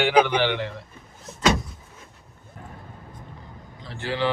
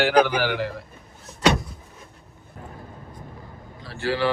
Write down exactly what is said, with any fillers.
ഇതിനോട് നേരണേ